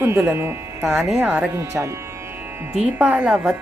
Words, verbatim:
కుందులను తానే ఆరగించాలి. దీపాల